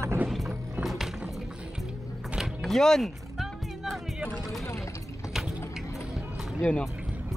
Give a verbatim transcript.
Yun! Yun o.